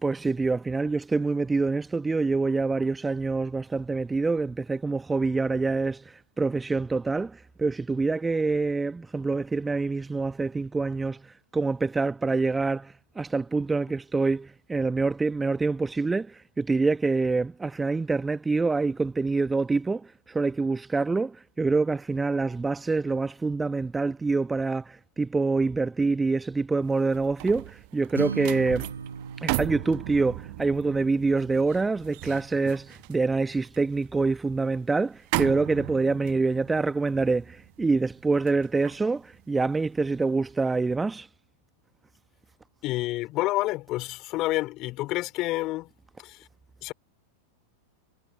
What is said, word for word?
Pues sí, tío, al final yo estoy muy metido en esto, tío. Llevo ya varios años bastante metido. Que Empecé como hobby y ahora ya es profesión total. Pero si tuviera que, por ejemplo, decirme a mí mismo hace cinco años cómo empezar para llegar hasta el punto en el que estoy en el menor, tie- menor tiempo posible, yo te diría que al final en Internet, tío, hay contenido de todo tipo, solo hay que buscarlo. Yo creo que al final las bases, lo más fundamental, tío, para tipo invertir y ese tipo de modelo de negocio, yo creo que está en YouTube, tío. Hay un montón de vídeos de horas, de clases de análisis técnico y fundamental que yo creo que te podrían venir bien. Ya te las recomendaré. Y después de verte eso, ya me dices si te gusta y demás. Y bueno, vale, pues suena bien. ¿Y tú crees que,